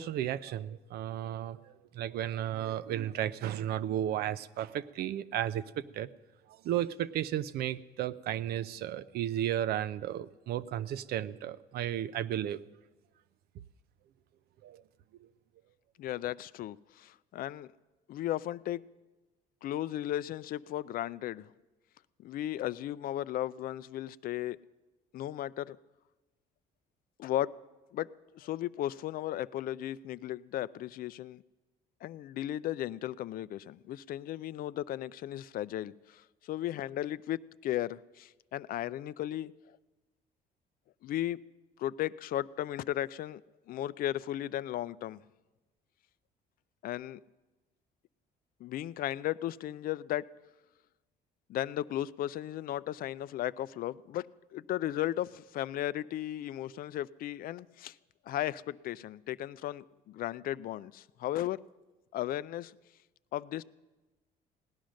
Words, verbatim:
So reaction, uh, like when uh, when interactions do not go as perfectly as expected, low expectations make the kindness uh, easier and uh, more consistent. Uh, I I believe. Yeah, that's true. And we often take close relationship for granted. We assume our loved ones will stay no matter what, but so we postpone our apologies, neglect the appreciation, and delay the gentle communication. With stranger, we know the connection is fragile, so we handle it with care. And ironically, we protect short-term interaction more carefully than long-term. And being kinder to stranger that than the close person is not a sign of lack of love, but it a result of familiarity, emotional safety, and high expectation taken from granted bonds. However, awareness of this